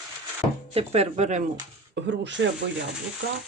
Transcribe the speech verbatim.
Тепер беремо груші або яблука.